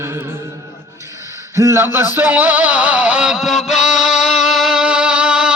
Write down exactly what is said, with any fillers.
lagasong paba